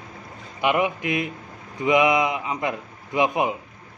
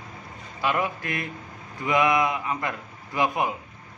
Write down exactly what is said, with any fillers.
taruh di dua ampere, dua volt.